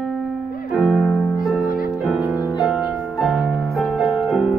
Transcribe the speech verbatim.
(no speech)